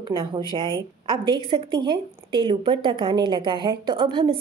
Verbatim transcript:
ना हो जाए। आप देख सकती हैं तेल ऊपर तक आने लगा है, तो अब हम